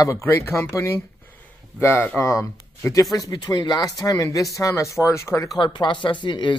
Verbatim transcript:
have a great company that um, the difference between last time and this time as far as credit card processing is